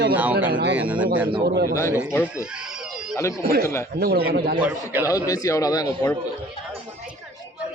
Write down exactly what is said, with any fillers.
நாமக்கலுக்கு என்னென்னு அந்த இதுதான் எங்கள் பொழப்பு. தலைப்பு மட்டும் இல்லை, ஏதாவது பேசி அவ்வளோதான் எங்கள் பொழப்பு.